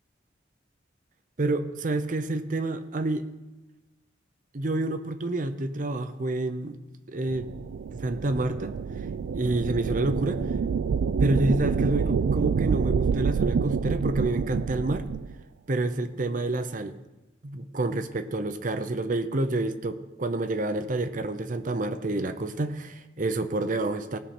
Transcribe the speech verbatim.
Pero, ¿sabes qué es el tema? A mí, yo vi una oportunidad de trabajo en eh, Santa Marta y se me hizo la locura. Pero yo dije, ¿sabes qué es lo único? Como que no me gusta la zona costera porque a mí me encanta el mar, pero es el tema de la sal. Con respecto a los carros y los vehículos, yo he visto cuando me llegaban al taller carros de Santa Marta y de la costa, eso por debajo está